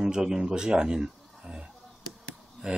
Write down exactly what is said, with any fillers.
적인 것이 아닌